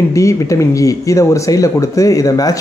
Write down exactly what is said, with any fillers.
D, vitamin E இதை ஒரு சைடில் கொடுத்து இதை மேட்ச்